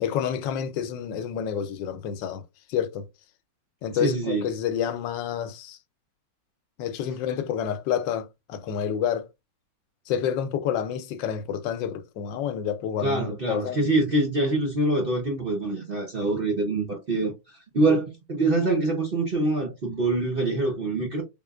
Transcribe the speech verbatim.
económicamente es un, es un buen negocio si lo han pensado, ¿cierto? Sí, Entonces, sí, como que sí. sería más hecho simplemente por ganar plata a como de lugar. Se pierde un poco la mística, la importancia, porque como, ah, bueno, ya puedo jugar un Claro, claro. Es que sí, es que ya si lo si uno lo ve todo el tiempo, pues bueno, ya se, se aburre de un partido. Igual, ¿sabes también que se ha puesto mucho de moda el fútbol callejero, como el micro?